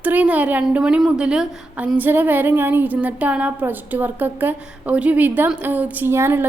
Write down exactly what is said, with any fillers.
ഇത്രയും നേരം രണ്ട് മണി മുതൽ അഞ്ചര വരെ ഞാൻ ഇരുന്നിട്ടാണ് ആ പ്രൊജക്റ്റ് വർക്കൊക്കെ ഒരുവിധം ചെയ്യാനുള്ള